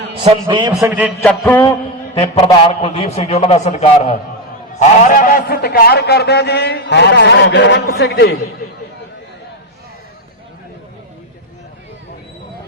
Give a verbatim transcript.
ਸੰਦੀਪ ਸਿੰਘ ਜੀ ਚੱਠੂ ਤੇ ਪ੍ਰਧਾਨ ਕੁਲਦੀਪ ਸਿੰਘ ਜੀ, ਉਹਨਾਂ ਦਾ ਸਤਿਕਾਰ ਹੈ। ਸਾਰਿਆਂ ਦਾ ਸਤਿਕਾਰ ਕਰਦੇ ਆ ਜੀ। ਪ੍ਰਧਾਨ ਕੁਲਵੰਤ ਸਿੰਘ ਜੀ।